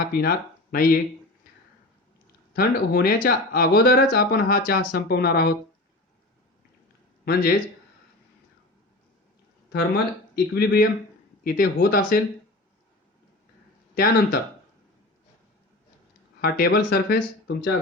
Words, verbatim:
पिणार नाहीये. थंड होण्याच्या अगोदरच आपण हा चहा संपवणार आहोत. म्हणजेच थर्मल इक्विलिब्रियम इथे होत असेल, त्यानंतर हा टेबल सरफेस तुमच्या